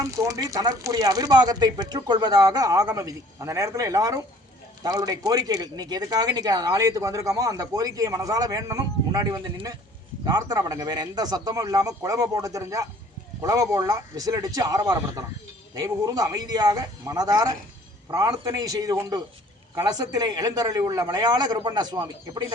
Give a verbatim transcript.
தோன்றி தனக்குரிய அவிர்வாகத்தை பெற்றுக் கொள்வதாக ஆகம விதி. அந்த நேரத்தில் எல்லாரும் தங்களுடைய கோரிக்கைகள் இன்னைக்கு எதுக்காக இன்னைக்கு ஆலயத்துக்கு வந்திருக்கோமோ அந்த கோரிக்கையை மனசால வேண்டணும். முன்னாடி வந்து நின்று பிரார்த்தனை பண்ணுங்க. வேற எந்த சத்தமும் இல்லாமல் குழவை போட தெரிஞ்சா குழவை போடலாம், விசில் அடித்து ஆரவாரப்படுத்தலாம். தயவு கூர்ந்து அமைதியாக மனதார பிரார்த்தனை செய்து கொண்டு கலசத்திலே எழுந்தருளி உள்ள மலையாள கருப்பண்ண சுவாமி எப்படி